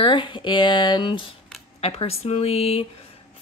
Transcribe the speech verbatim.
and I personally